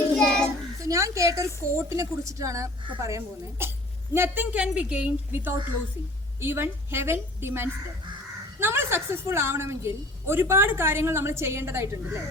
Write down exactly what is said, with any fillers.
ഞാൻ കേട്ടൊരു കോട്ടിനെ കുറിച്ചിട്ടാണ് ഇപ്പൊ പറയാൻ പോകുന്നത്. Nothing can be gained without losing, even heaven demands that. നമ്മൾ സക്സസ്ഫുൾ ആവണമെങ്കിൽ ഒരുപാട് കാര്യങ്ങൾ നമ്മൾ ചെയ്യേണ്ടതായിട്ടുണ്ട് അല്ലേ?